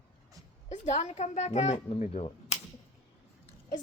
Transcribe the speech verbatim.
Is Donna coming back let out? Me, let me do it.